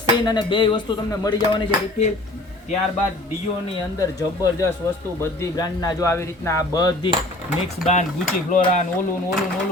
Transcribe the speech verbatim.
Pin અને બે વસ્તુ તમને મળી જવાની છે રિફિલ. ત્યારબાદ ડીઓની અંદર જબરજસ્ત વસ્તુ બધી બ્રાન્ડના જો આવી રીતના આ બધી મિક્સ બ્રાન્ડ ગુચી ફ્લોરા ઓલું ઓલું ઓલું